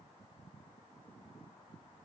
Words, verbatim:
(no speech)